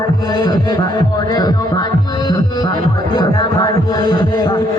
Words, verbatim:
ওরে ও মাটি মদিনা মাটি